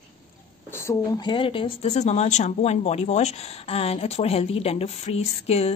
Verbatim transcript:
So here it is. This is Mamaearth shampoo and body wash, and it's for healthy dandruff free skin